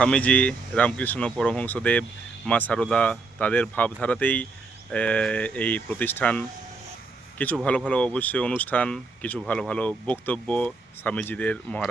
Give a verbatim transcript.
স্বামীজি রামকৃষ্ণ পরমহংসদেব, মা সারদা, তাদের ভাবধারাতেই এই প্রতিষ্ঠান। কিছু ভালো ভালো অবশ্যই অনুষ্ঠান, কিছু ভালো ভালো বক্তব্য স্বামীজিদের মহারাজ